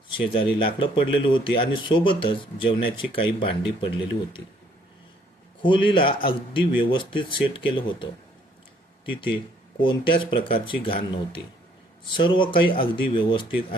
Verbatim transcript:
शेजारी लाकडं पडलेली होती आणि सोबतच जेवणाची काही भांडी पडलेली होती. खोलीला अगदी व्यवस्थित सेट केलं होतं. तिथे कोणत्याच प्रकारची घाण नव्हती. सर्व काही अगदी व्यवस्थित